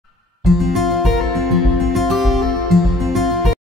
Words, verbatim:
(no speech)